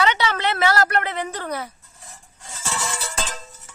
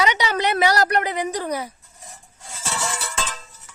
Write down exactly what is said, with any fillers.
பரட்டாமலே மேல அப்படியே வெந்துருங்க.